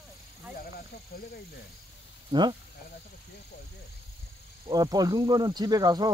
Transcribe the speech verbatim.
어? 어, 뻘건 거는 집에 가서